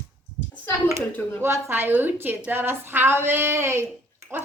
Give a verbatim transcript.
Sag mal, Entschuldigung. Was sei Uchi? Das habe ich.